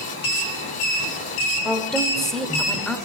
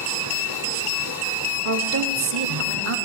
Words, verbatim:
Oh, don't say that one up.